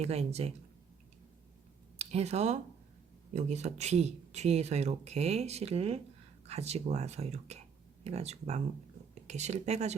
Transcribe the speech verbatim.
얘가 이제 해서 여기서 뒤, 뒤에서 이렇게 실을 가지고 와서 이렇게 해가지고 이렇게 실을 빼가지고